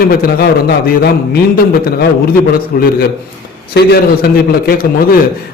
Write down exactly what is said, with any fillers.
பார்த்தீங்கன்னாக்கா அவர் வந்து அதை தான் மீண்டும் பார்த்தீங்கன்னாக்கா உறுதிப்பட சொல்லியிருக்காரு. செய்தியாளர்கள் சந்திப்பில் கேட்கும் போது